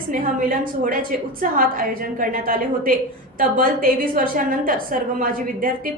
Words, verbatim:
स्नेहमिलन सोहळ्याचे उत्साहात आयोजन करण्यात आले होते। तब्बल तेवीस वर्षांनंतर सर्व माजी विद्यार्थी